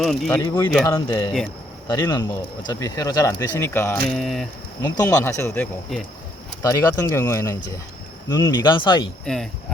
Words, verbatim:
다리구이도 예. 하는데 예. 다리는 뭐 어차피 회로 잘 안 드시니까 예. 몸통만 하셔도 되고 예. 다리 같은 경우에는 이제 눈 미간 사이 예.